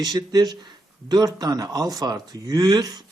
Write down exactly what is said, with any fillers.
eşittir dört tane alfa artı yüz